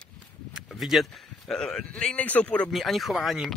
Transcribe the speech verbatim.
vidět, ne, nejsou podobní ani chováním,